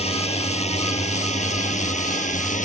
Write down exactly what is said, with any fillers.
(no speech)